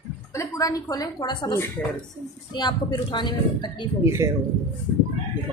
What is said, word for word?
पहले पूरा नहीं खोले, थोड़ा सा बस, ये आपको फिर उठाने में तकलीफ होगी।